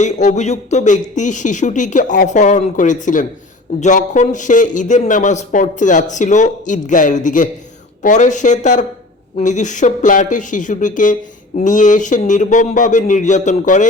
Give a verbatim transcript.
এই অভিযুক্ত ব্যক্তি শিশুটিকে অপহরণ করেছিলেন যখন সে ঈদের নামাজ পড়তে যাচ্ছিল ঈদগাহের দিকে। পরে সে তার নিজস্ব ফ্ল্যাটে শিশুটিকে নিয়ে এসে নির্মমভাবে নির্যাতন করে